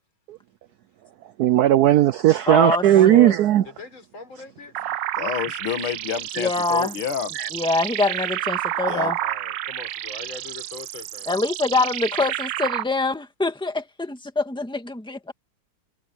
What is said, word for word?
He might have won in the fifth round oh, for a reason. Did they just fumble that bitch? Oh, Shador maybe have a chance yeah. to throw. Yeah. Yeah, he got another chance to throw yeah. now. Come on, Shador. I gotta do this throw a touchdown. At least I got him the closest to the damn until the nigga bit.